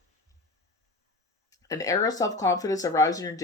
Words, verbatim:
An era of self-confidence arrives in your